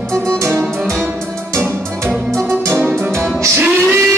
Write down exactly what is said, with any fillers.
(no speech)